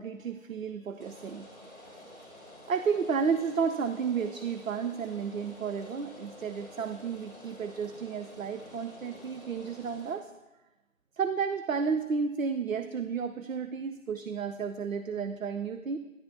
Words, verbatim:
completely feel what you're saying. I think balance is not something we achieve once and maintain forever. Instead, it's something we keep adjusting as life constantly changes around us. Sometimes balance means saying yes to new opportunities, pushing ourselves a little and trying new things.